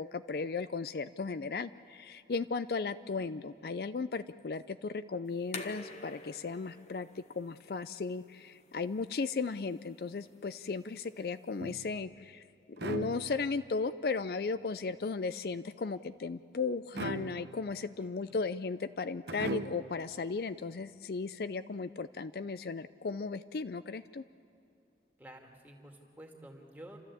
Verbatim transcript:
boca previo al concierto general. Y en cuanto al atuendo, ¿hay algo en particular que tú recomiendas para que sea más práctico, más fácil? Hay muchísima gente, entonces pues siempre se crea como ese, no serán en todos, pero han habido conciertos donde sientes como que te empujan, hay como ese tumulto de gente para entrar y, o para salir, entonces sí sería como importante mencionar cómo vestir, ¿no crees tú? Claro, sí, por supuesto. Yo